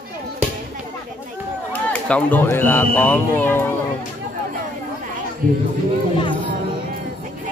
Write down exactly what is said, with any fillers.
Trong đội là có một